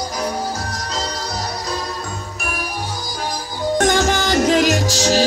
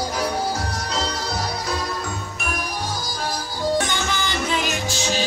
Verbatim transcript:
Горячи.